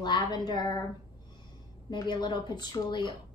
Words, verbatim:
lavender, maybe a little patchouli